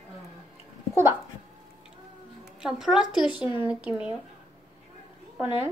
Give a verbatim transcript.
음. 호박. 그냥 플라스틱을 씹는 느낌이에요. 이거는